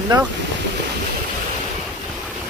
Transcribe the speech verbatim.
No.